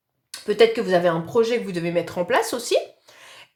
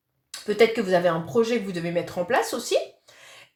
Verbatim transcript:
Peut-être que vous avez un projet que vous devez mettre en place aussi